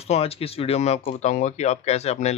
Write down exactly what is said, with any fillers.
दोस्तों आज की इस वीडियो में आपको बताऊंगा कि आप कैसे अपने